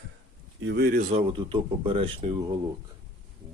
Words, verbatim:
і вирізав отут поперечний уголок.